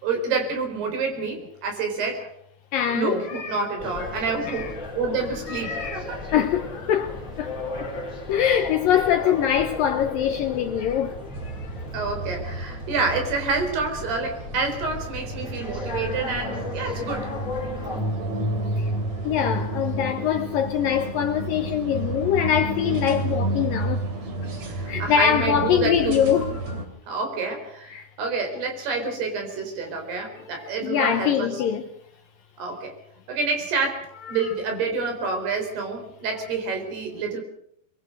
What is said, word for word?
Uh, that it would motivate me, as I said. And No, not at all. And I would want them to sleep. this was such a nice conversation with you. Oh, okay. Yeah, it's a health talks. Uh, like health talks makes me feel motivated, and yeah, it's good. Yeah, uh, that was such a nice conversation with you, and I feel like walking now. That I I'm might do walking that with too. you. Okay. Okay, let's try to stay consistent. Okay, That- it's gonna Yeah, help deal, us. deal. Okay. Okay, next chat will update you on our progress. No, let's be healthy. Little